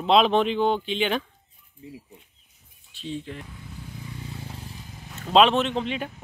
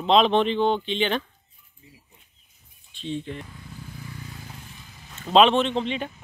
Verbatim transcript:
बाल भौरी को क्लियर है, ठीक है। बाल भौरी कंप्लीट है।